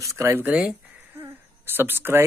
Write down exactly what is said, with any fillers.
Subscribe करें। Subscribe